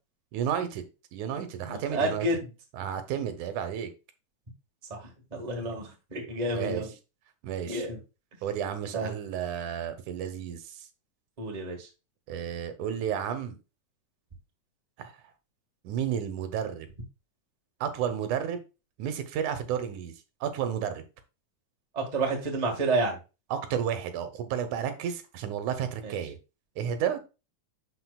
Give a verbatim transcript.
يونايتد يونايتد هعتمد يونايتد، متأكد؟ هعتمد، عيب عليك. صح، الله ينور. جامد يلا. ماشي ماشي. جامد. خد يا عم ها، سؤال آه، في اللذيذ. قول يا باشا. آه، قول لي يا عم، مين المدرب، اطول مدرب مسك فرقه في الدوري الانجليزي، اطول مدرب. اكتر واحد فضل مع فرقة يعني؟ اكتر واحد، اه خد بالك بقى، ركز عشان والله فيها ماشي. تركايه. ايه ده؟